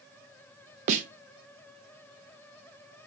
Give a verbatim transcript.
(no speech)